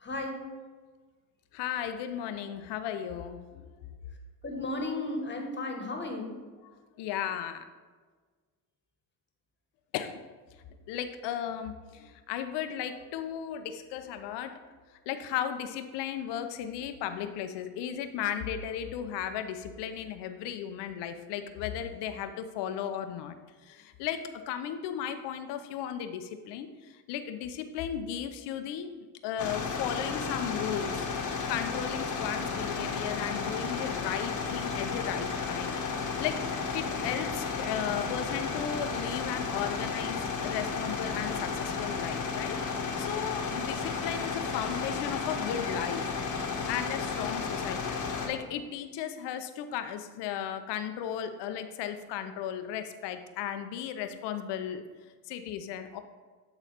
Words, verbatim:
Hi, Hi, good morning. How are you? good morning. I'm fine. How are you? Yeah, like um, I would like to discuss about like how discipline works in the public places. Is it mandatory to have a discipline in every human life, like whether they have to follow or not? Like coming to my point of view on the discipline, like discipline gives you the uh, following some rules, controlling one's behavior and doing the right thing at the right time. Like it helps uh, person to live an organized, responsible and successful life, right? So discipline is a foundation of a good life and a strong society. Like it teaches us to co- uh, control, uh, like self control, respect and be responsible citizen.